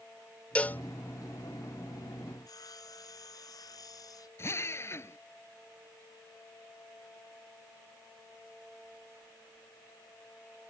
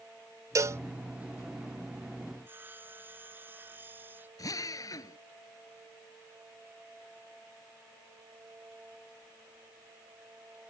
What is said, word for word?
(no speech)